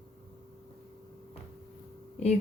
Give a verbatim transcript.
І